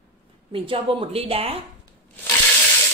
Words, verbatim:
Mình cho vô một ly đá.